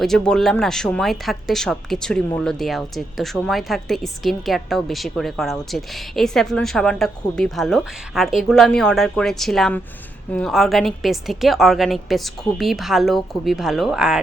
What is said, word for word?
ওই যে বললাম না, সময় থাকতে সব কিছুরই মূল্য দেওয়া উচিত। তো সময় থাকতে স্কিন কেয়ারটাও বেশি করে করা উচিত। এই স্যাফলন সাবানটা খুবই ভালো। আর এগুলো আমি অর্ডার করেছিলাম অর্গানিক পেজ থেকে। অর্গানিক পেজ খুবই ভালো, খুবই ভালো। আর